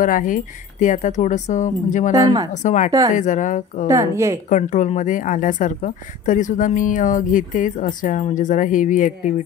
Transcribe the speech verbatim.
आहे ते आता थोडंसं म्हणजे मला असं वाटतंय जरा कंट्रोलमध्ये आल्यासारखं, तरी सुद्धा मी घेतेच अशा म्हणजे जरा हेवी ॲक्टिव्हिटी.